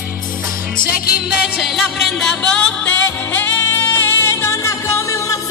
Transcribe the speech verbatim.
C'è chi invece la prende a botte e donna come un mazzo